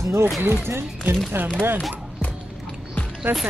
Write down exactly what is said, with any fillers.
No gluten in Cambran. Listen.